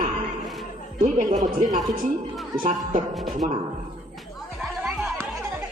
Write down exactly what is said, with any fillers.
Kuwi pengen mesti nakuci bisa tetep menang.